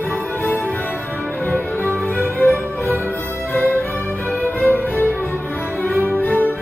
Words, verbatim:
(no speech)